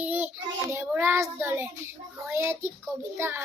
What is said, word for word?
দেবরাজ দলে মই এটি কবিতা